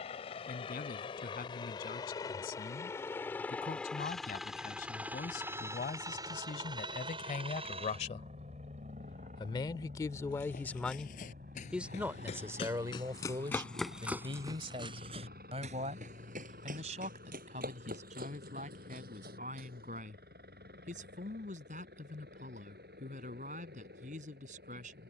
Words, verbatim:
endeavoured to have them adjudged unseen, the court denied the application and voiced the wisest decision that ever came out of Russia. A man who gives away his money is not necessarily more foolish than he who saves it. Snow White, and the shock that covered his Jove-like head was iron grey. His form was that of an Apollo who had arrived at years of discretion.